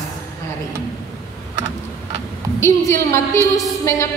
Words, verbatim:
hari ini. Injil Matius mengatakan